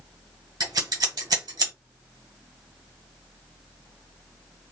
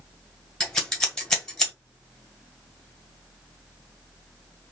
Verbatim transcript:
(no speech)